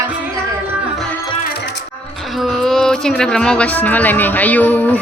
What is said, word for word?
हो सेंग्राफ्रा मावगासिनो मालाय नै आयौ